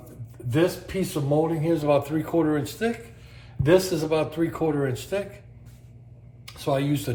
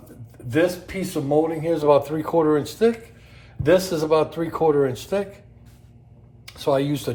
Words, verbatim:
this piece of molding here is about three quarter inch thick. This is about three quarter inch thick. So I used a